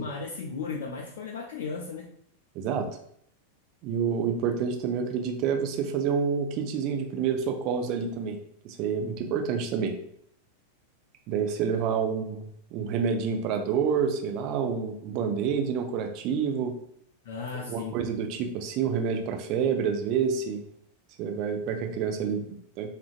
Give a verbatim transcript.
uma área segura, ainda mais se for levar criança, né? Exato. E o, o importante também, eu acredito, é você fazer um kitzinho de primeiros socorros ali também. Isso aí é muito importante também. Daí você levar um, um remedinho para dor, sei lá, um band-aid não curativo, Ah, alguma sim. coisa do tipo assim, um remédio para febre, às vezes, se você vai, vai com a criança ali, né?